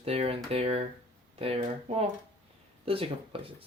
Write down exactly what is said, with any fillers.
there and there, there. Well, there's a couple places.